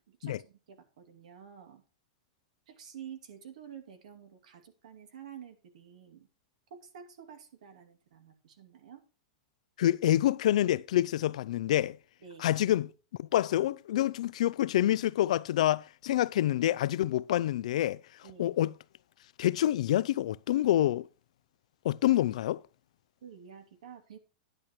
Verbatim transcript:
엄청 네. 재밌게 봤거든요. 혹시 제주도를 배경으로 가족 간의 사랑을 그린 폭삭 속았수다라는 드라마 보셨나요? 그 애국편은 넷플릭스에서 봤는데 네. 아직은 못 봤어요. 어, 이거 좀 귀엽고 재미있을 것 같다 생각했는데 아직은 못 봤는데 어, 네. 어, 대충 이야기가 어떤 거 어떤 건가요? 그 이야기가